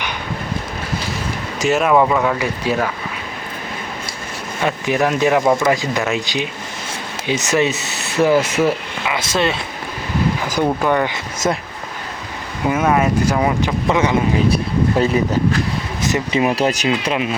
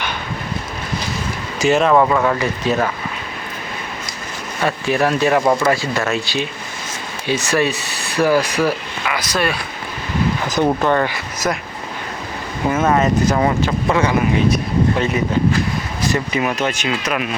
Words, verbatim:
तेरा पापड काढले. तेरा हा तेरा आणि तेरा पापड असे धरायचे. असं असं असं असं असं उठवायचं म्हणून आहे. त्याच्यामुळे चप्पल घालून घ्यायची पहिली तर सेफ्टी महत्त्वाची मित्रांनो.